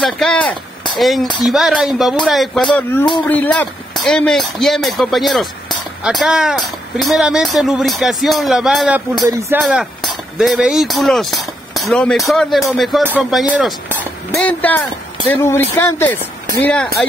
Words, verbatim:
Acá en Ibarra, Imbabura, Ecuador, Lubrilab M y M, compañeros. Acá, primeramente, lubricación, lavada, pulverizada de vehículos. Lo mejor de lo mejor, compañeros. Venta de lubricantes. Mira, hay